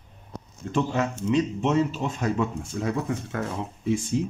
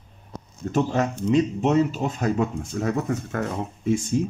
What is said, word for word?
بتبقى ميد بوينت اوف هايبوتنس. الهايبوتنس بتاعي اهو اي سي